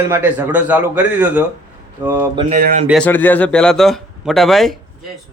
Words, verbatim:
માટે ઝઘડો ચાલુ કરી દીધો હતો તો બંને જણા બેસણ જ્યાં છે પહેલાં તો મોટા ભાઈ